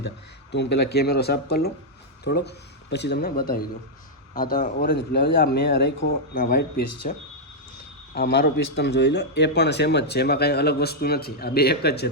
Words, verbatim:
તો હું પહેલાં કેમેરો સાફ કરી લઉં થોડોક, પછી તમને બતાવી દઉં. આ તો ઓરેન્જ ફ્લેવર છે, આ મેં રાખ્યો આ વ્હાઇટ પીસ છે. આ મારો પીસ તમે જોઈ લો, એ પણ સેમ જ છે, એમાં કાંઈ અલગ વસ્તુ નથી, આ બે એક જ છે.